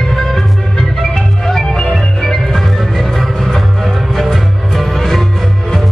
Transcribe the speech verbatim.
(no speech)